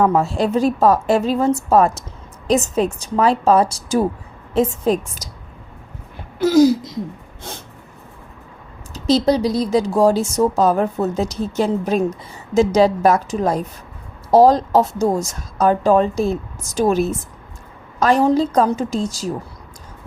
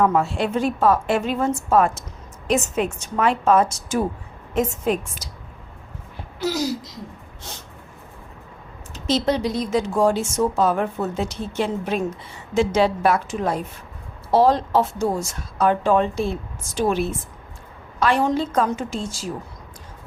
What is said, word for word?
Mama, every part, everyone's part is fixed. My part too is fixed. People believe that God is so powerful that he can bring the dead back to life. All of those are tall tale stories. I only come to teach you.